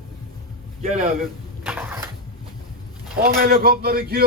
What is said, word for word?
Gel abi. on helikopterin kilo